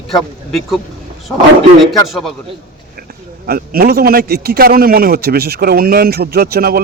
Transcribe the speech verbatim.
বিক্ষোভ সভা ভিক্ষার সভা করি। মূলত মানে কি কারণে মনে হচ্ছে, বিশেষ করে উন্নয়ন সহ্য হচ্ছে না বলে?